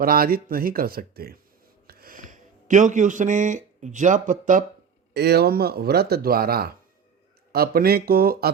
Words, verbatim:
पराजित नहीं कर सकते, क्योंकि उसने जप तप एवं व्रत द्वारा अपने को